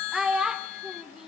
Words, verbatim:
I actually